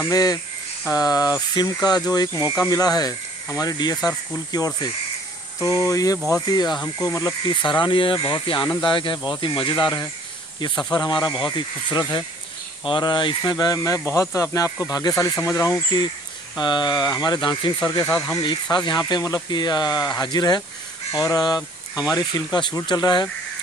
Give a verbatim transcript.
हमें आ, फिल्म का जो एक मौका मिला है हमारे डीएसआर स्कूल की ओर से, तो ये बहुत ही हमको मतलब कि सराहनीय है, बहुत ही आनंददायक है, बहुत ही मज़ेदार है। ये सफ़र हमारा बहुत ही खूबसूरत है और इसमें मैं मैं बहुत अपने आप को भाग्यशाली समझ रहा हूँ कि आ, हमारे दान सिंह सर के साथ हम एक साथ यहाँ पे मतलब कि हाजिर है और आ, हमारी फिल्म का शूट चल रहा है